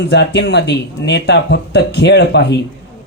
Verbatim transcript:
जातींमध्ये नेता फक्त खेळ पाही,